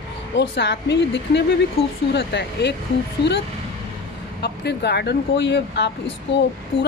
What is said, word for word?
और साथ में ये दिखने में भी खूबसूरत है। एक खूबसूरत अपने गार्डन को ये आप इसको पूरा